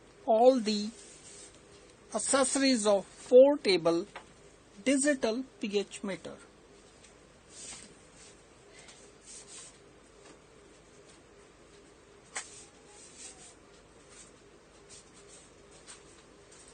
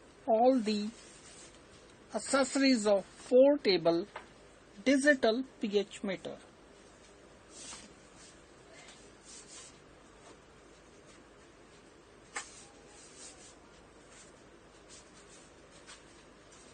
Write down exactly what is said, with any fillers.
all the accessories of portable digital pH meter.